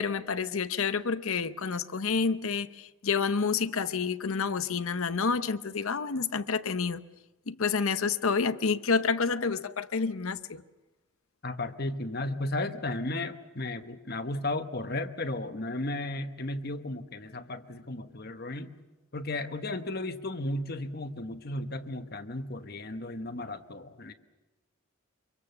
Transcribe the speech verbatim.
pero me pareció chévere porque conozco gente, llevan música así con una bocina en la noche, entonces digo, ah, bueno, está entretenido. Y pues en eso estoy. ¿A ti qué otra cosa te gusta aparte del gimnasio? Aparte del gimnasio, pues sabes que también me, me, me ha gustado correr, pero no me he metido como que en esa parte así como tú el running, porque últimamente lo he visto mucho, así como que muchos ahorita como que andan corriendo en una maratón.